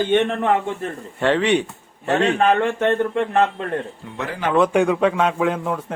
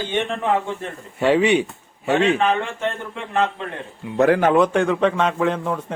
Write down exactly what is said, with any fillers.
ಏನನ್ನು ಆಗೋದಿಲ್ರಿ. Heavy heavy ನಲ್ವತ್ತೈದು ರೂಪಾಯಿ ನಾಲ್ಕು ಬಳ್ಳಿ ರೀ. ಬರೀ ನಲ್ವತ್ತೈದು ರೂಪಾಯಿ ನಾಲ್ಕು ಬಳ್ಳಿ ಅಂತ ನೋಡ್ತೀನಿ.